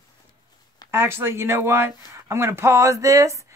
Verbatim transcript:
Actually, you know what? I'm going to pause this